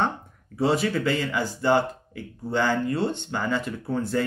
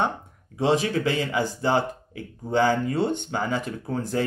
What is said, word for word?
جولجي ببين as dark granules، معناته بيكون زي